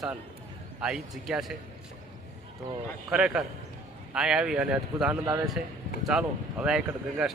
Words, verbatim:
આ જ જગ્યા છે તો ખરેખર અહીં આવી અને અદ્ભુત આનંદ આવે છે. તો ચાલો હવે આગળ ગંગા